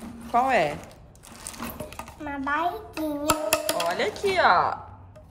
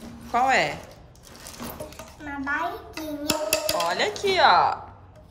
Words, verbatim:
Qual é? Uma barriguinha. Olha aqui, ó.